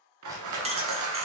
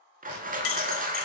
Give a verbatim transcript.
(no speech)